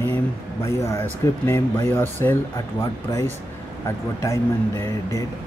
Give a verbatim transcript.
name, by your script name, by your cell, at what price, at what time and uh, date.